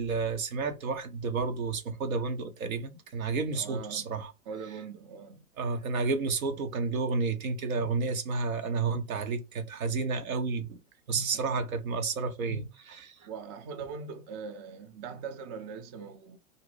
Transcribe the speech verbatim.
ال- سمعت واحد برضه اسمه حودة بندق تقريبا، كان عاجبني صوته اه، الصراحة. هو ده بندق، اه. اه كان عاجبني صوته، وكان له أغنيتين كده، أغنية اسمها أنا هونت عليك كانت حزينة قوي، بس الصراحة كانت مأثرة فيا. وحوده بندق آه، ده اعتزل ولا لسه موجود؟